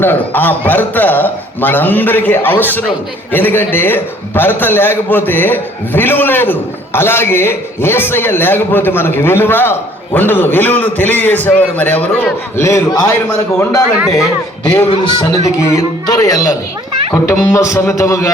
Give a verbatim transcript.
ఆ భర్త మనందరికీ అవసరం. ఎందుకంటే భర్త లేకపోతే విలువ లేదు, అలాగే యేసయ్య లేకపోతే మనకు విలువ ఉండదు. విలువను తెలియజేసేవారు మరి ఎవరు లేరు. ఆయన మనకు ఉండాలంటే దేవుని సన్నిధికి ఇద్దరు వెళ్ళాలి, కుటుంబ సమేతముగా.